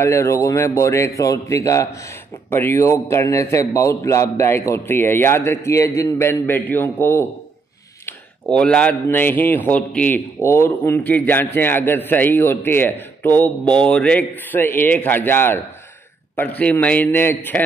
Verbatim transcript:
वाले रोगों में बोरेक्स औषधि का प्रयोग करने से बहुत लाभदायक होती है। याद रखिए, जिन बहन बेटियों को औलाद नहीं होती और उनकी जांचें अगर सही होती है तो बोरेक्स एक हज़ार प्रति महीने छः